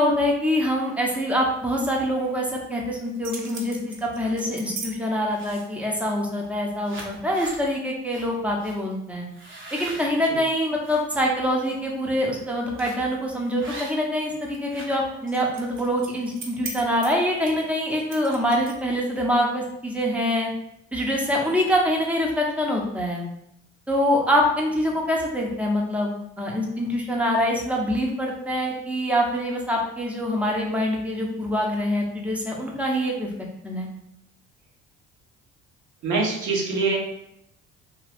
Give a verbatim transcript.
होता है कि हम ऐसे आप बहुत सारे लोगों को ऐसा कहते सुनते होंगे कि मुझे इस चीज़ का पहले से इंस्टीट्यूशन आ रहा था कि ऐसा हो सकता है, ऐसा हो सकता है, इस तरीके के लोग बातें बोलते हैं। लेकिन कहीं न कहीं मतलब साइकोलॉजी के पूरे उस मतलब पैटर्न को समझो तो कहीं न कहीं इस तरीके के जो आप जिन्हें आप मतलब बोलोगे कि इंस्टीट्यूशन आ रहा है, ये कहीं न कहीं एक हमारे जो पहले से दिमाग में चीज़ें हैं, प्रेजुडिस है, उन्हीं का कहीं न कहीं रिफ्लेक्शन होता है। तो आप इन चीज़ों को कैसे देखते हैं मतलब अ, इंस इंट्यूशन आ रहा है इसमें आप बिलीव करते हैं कि या फिर ये बस आपके जो हमारे माइंड के जो पूर्वाग्रह हैं, प्रेjuडिce है, उनका ही एक रिफ्लेक्शन है? मैं इस चीज़ के लिए